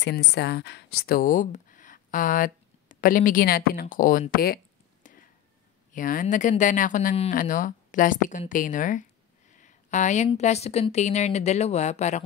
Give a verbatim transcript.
natin sa stove. At palamigin natin ng konti. Yan. Naganda na ako ng ano, plastic container. Uh, yung plastic container na dalawa, para